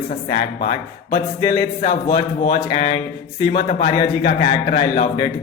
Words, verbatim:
It's a sad part, but still it's a worth watch, and Seema Taparia ji ka character I loved it.